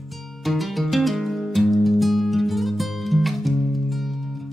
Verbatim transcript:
(no speech)